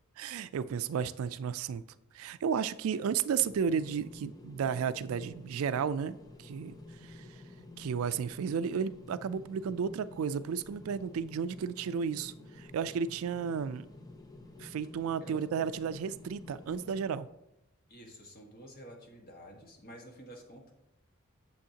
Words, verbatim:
Eu penso bastante no assunto. Eu acho que antes dessa teoria de, que, da relatividade geral, né, que, que o Einstein fez, ele, ele acabou publicando outra coisa. Por isso que eu me perguntei de onde que ele tirou isso. Eu acho que ele tinha feito uma teoria da relatividade restrita antes da geral. Isso, são duas relatividades, mas no fim das contas,